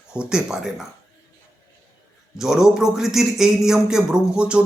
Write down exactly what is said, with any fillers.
হতে পারে না। জড় প্রকৃতির এই নিয়মকে ব্রহ্মচর্য